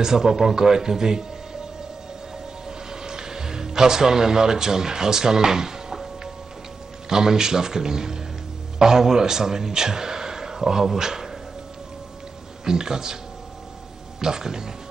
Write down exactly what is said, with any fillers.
Ça va pas encore être vie. Հասկանում Նարեկ ջան, հասկանում եմ։ Ամեն ինչ լավ կլինի։ Ահա որ այս ամեն ինչը, ահա որ։ Պինդ կաց, լավ կլինի։